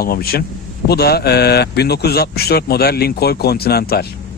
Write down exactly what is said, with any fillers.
almam için. Bu da e, bin dokuz yüz altmış dört model Lincoln Continental.